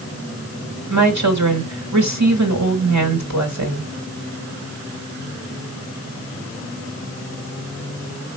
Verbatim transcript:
My children, receive an old man's blessing.